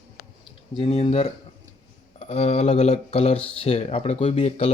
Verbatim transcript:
જેની અંદર અલગ અલગ કલર્સ છે. આપણે કોઈ બી એક કલર